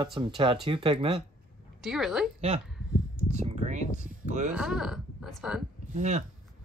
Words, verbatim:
Got some tattoo pigment. Do you really? Yeah. Some greens, blues. Ah, that's fun. Yeah.